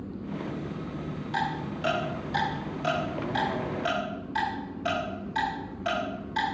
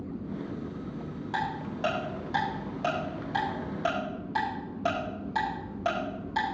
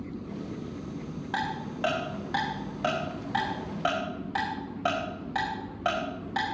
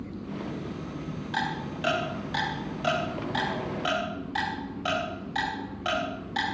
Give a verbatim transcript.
(no speech)